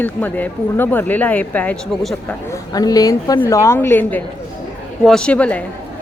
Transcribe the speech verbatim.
सिल्कमध्ये आहे, पूर्ण भरलेला आहे, पॅच बघू शकता आणि लेंथ पण लॉंग लेंथ आहे, वॉशेबल आहे.